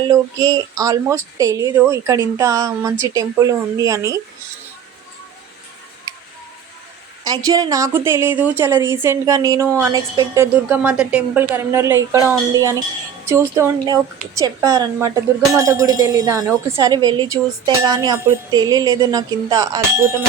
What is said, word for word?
లోకి ఆల్మోస్ట్ తెలీదు ఇక్కడ ఇంత మంచి టెంపుల్ ఉంది అని. యాక్చువల్లీ నాకు తెలీదు, చాలా రీసెంట్గా నేను అన్ఎక్స్పెక్టెడ్ దుర్గామాత టెంపుల్ కరీంనగర్లో ఇక్కడ ఉంది అని చూస్తూ ఉంటే ఒక చెప్పారనమాట, దుర్గామాత గుడి తెలీదా అని. ఒకసారి వెళ్ళి చూస్తే కానీ అప్పుడు తెలియలేదు నాకు ఇంత అద్భుతమైన